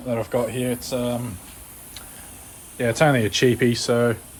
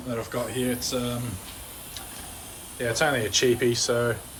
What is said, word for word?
that I've got here. It's um, yeah, it's only a cheapie, so